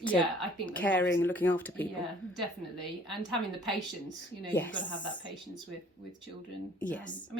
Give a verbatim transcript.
yeah, I think caring and looking after people. Yeah, definitely, and having the patience. You know, yes. You've got to have that patience with with children. Yes. Um, I mean,